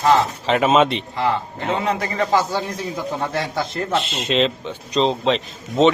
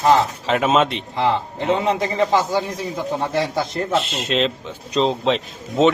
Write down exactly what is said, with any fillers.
হ্যাঁ আর এটা মাদি হ্যাঁ এটা অন্য থেকে পাঁচ হাজার নিচে কিনতে না দেখেন তার শেপ আর চোখ শেপ চোখ ভাই